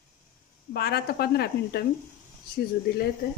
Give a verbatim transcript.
बारा ते पंधरा मिनटं शिजू दिले ते